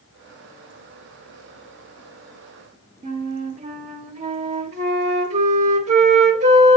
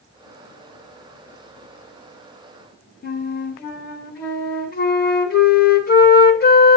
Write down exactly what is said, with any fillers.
(no speech)